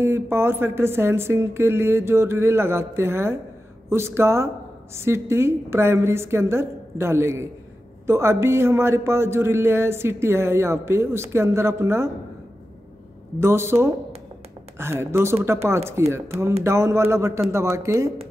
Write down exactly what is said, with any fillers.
Power factor sensing के लिए जो रिले लगाते हैं उसका सिटी प्राइमरी इसके अंदर डालेंगे। तो अभी हमारे पास जो रिले है सिटी है यहाँ पे, उसके अंदर अपना दो सौ है, दो सौ बटा पाँच की है। तो हम डाउन वाला बटन दबा के